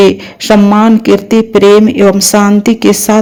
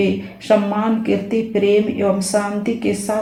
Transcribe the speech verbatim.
सम्मान, कीर्ति, प्रेम एवं शांति के साथ